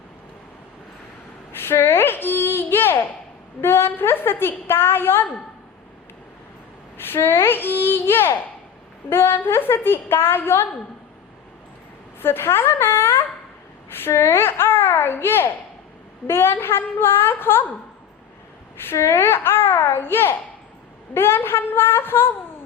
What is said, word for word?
十一月เดือนพฤศจิกายน十一月เดือนพฤศจิกายนสุดท้ายแล้วนะ十二月เดือนธันวาคม十二月เดือนธันวาคม